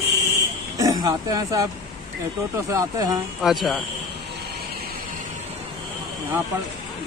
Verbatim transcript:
आते हैं साहब, टोटो से आते हैं। अच्छा, यहाँ पर